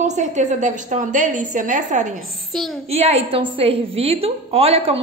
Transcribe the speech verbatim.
Com certeza deve estar uma delícia, né, Sarinha? Sim. E aí, estão servidos? Olha como